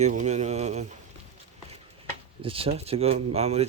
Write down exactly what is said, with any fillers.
여기 보면은 그렇죠. 지금 마무리